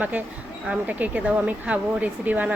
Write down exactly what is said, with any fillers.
আমাকে আমটা কেটে দাও, আমি খাবো, রেসিপি বানাবো।